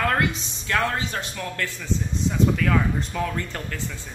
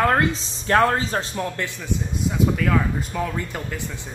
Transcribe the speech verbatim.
Galleries, galleries are small businesses. That's what they are. They're small retail businesses.